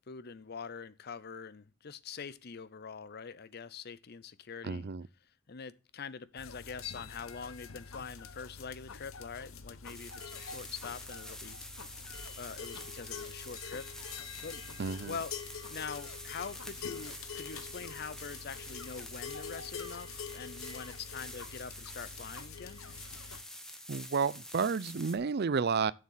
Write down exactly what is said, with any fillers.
food and water and cover and just safety overall, right? I guess safety and security. Mm-hmm. And it kind of depends, I guess, on how long they've been flying the first leg of the trip, all right? Like maybe if it's a short stop, then it'll be, uh, it was because it was a short trip. But, mm-hmm. Well, now, how could you, could you explain how birds actually know when they're rested enough and when it's time to get up and start flying again? Well, birds mainly rely